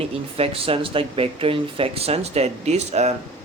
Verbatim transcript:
infections like bacterial infections, that this uh,